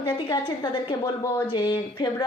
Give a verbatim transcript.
জাতিক আছেন তাদেরকে বলবো যে ফেব্রুয়ারি